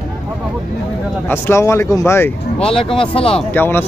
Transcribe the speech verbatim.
আসসালামু আলাইকুম ভাই। ওয়ালাইকুম আসসালাম। কেমন আছেন?